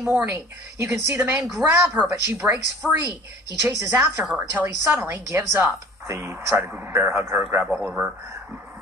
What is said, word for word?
morning. You can see the man grab her, but she breaks free. He chases after her until he suddenly gives up. They try to bear hug her, grab a hold of her,